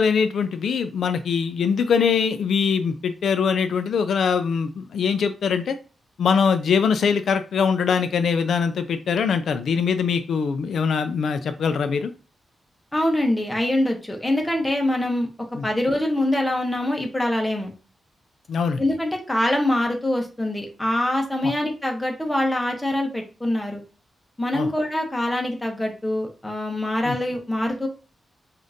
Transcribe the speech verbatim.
అనేటువంటివి మనకి ఎందుకని ఇవి పెట్టారు అనేటువంటిది ఒక హ్మ్, ఏం చెప్తారంటే, మనం జీవనశైలి కరెక్ట్‌గా ఉండడానికి అనే విధానంతో పెట్టారు అని అంటారు. దీని మీద మీకు ఏమైనా మ చెప్పగలరా మీరు? అవునండి. అయ్యుండొచ్చు. ఎందుకంటే మనం ఒక హ్మ్. పది రోజుల ముందు ఎలా ఉన్నామో ఇప్పుడు అలా లేము. అవునండి. ఎందుకంటే కాలం మారుతూ వస్తుంది. ఆ ఆ! సమయానికి తగ్గట్టు వాళ్ళ ఆచారాలు పెట్టుకున్నారు. మనం అవును. కూడా కాలానికి తగ్గట్టు ఆహ్, హ్మ్. మారాలి మారుతూ